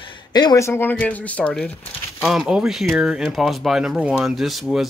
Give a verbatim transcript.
Anyways, I'm going to get started. Um, over here in Impulse Buy number one, this was